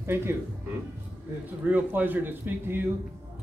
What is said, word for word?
Thank you. Hmm? It's a real pleasure to speak to you.